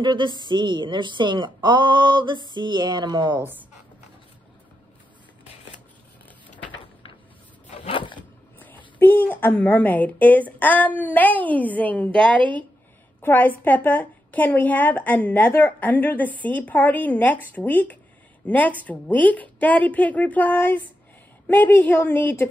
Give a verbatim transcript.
under the sea, and they're seeing all the sea animals. Being a mermaid is amazing, Daddy, cries Peppa. Can we have another under the sea party next week? Next week, Daddy Pig replies. Maybe he'll need to